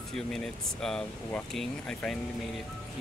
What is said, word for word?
few minutes of walking, I finally made it